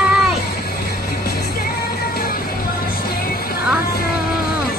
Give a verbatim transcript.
Awesome.